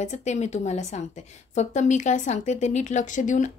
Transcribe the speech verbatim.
ते मी तुम्हाला सांगते. फक्त मी काय सांगते ते नीट लक्ष देऊन